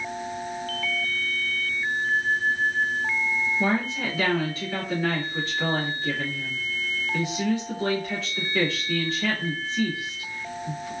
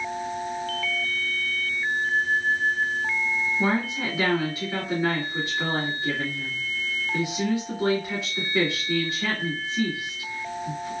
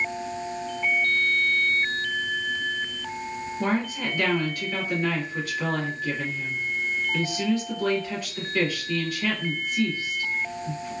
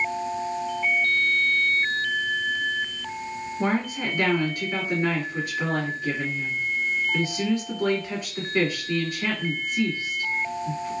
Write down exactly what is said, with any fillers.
Martin sat down and took out the knife which Bella had given him. But as soon as the blade touched the fish, the enchantment ceased,